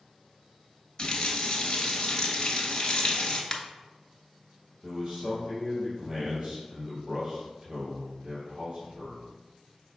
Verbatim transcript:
There was something in the glance and the brusque tone that puzzled her.